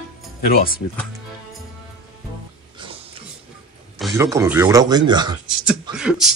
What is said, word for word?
데려왔습니다. 너 이럴 거면 왜 오라고 했냐? 진짜.